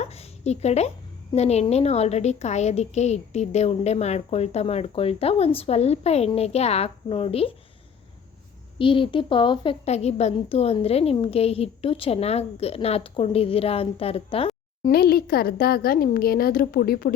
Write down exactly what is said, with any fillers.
ಈ ಕಡೆ ನಾನು ಎಣ್ಣೆನ ಆಲ್ರೆಡಿ ಕಾಯೋದಕ್ಕೆ ಇಟ್ಟಿದ್ದೆ. ಉಂಡೆ ಮಾಡ್ಕೊಳ್ತಾ ಮಾಡ್ಕೊಳ್ತಾ ಒಂದು ಸ್ವಲ್ಪ ಎಣ್ಣೆಗೆ ಹಾಕಿ ನೋಡಿ. ಈ ರೀತಿ ಪರ್ಫೆಕ್ಟಾಗಿ ಬಂತು ಅಂದರೆ ನಿಮಗೆ ಹಿಟ್ಟು ಚೆನ್ನಾಗಿ ನಾದ್ಕೊಂಡಿದ್ದೀರಾ ಅಂತ ಅರ್ಥ. ಎಣ್ಣೆಲಿ ಕರೆದಾಗ ನಿಮ್ಗೇನಾದರೂ ಪುಡಿ ಪುಡಿ